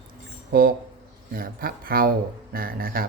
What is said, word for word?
หกนะพระเพรานะนะครับ